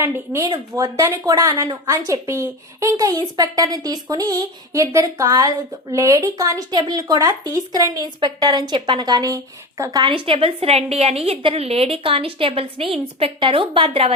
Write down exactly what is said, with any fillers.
నేను వద్దని కూడా అనను అని చెప్పి ఇంకా ఇన్స్పెక్టర్ని తీసుకుని ఇద్దరు కా లేడీ కానిస్టేబుల్ని కూడా తీసుకురండి ఇన్స్పెక్టర్ అని చెప్పాను. కానీ కానిస్టేబుల్స్ రండి అని ఇద్దరు లేడీ కానిస్టేబుల్స్ని ఇన్స్పెక్టరు భద్రావతి